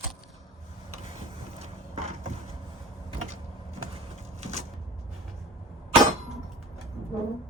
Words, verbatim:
(no speech)